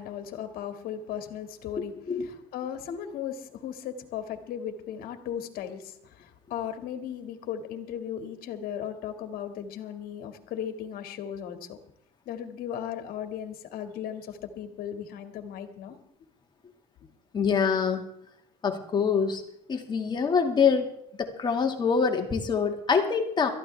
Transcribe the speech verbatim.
and also a powerful personal story. Uh, someone who is who sits perfectly between our two styles. Or maybe we could interview each other or talk about the journey of creating our shows also. That would give our audience a glimpse of the people behind the mic, no? Yeah, of course. If we ever did the crossover episode, I think the